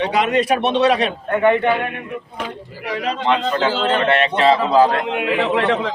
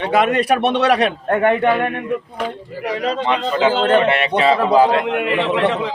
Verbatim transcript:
গাড়ি স্টার্ট বন্ধ করে রাখেন। এই গাড়িটা আগে নেন তো।